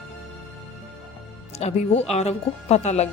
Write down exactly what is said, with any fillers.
अभी वो आरव को पता लग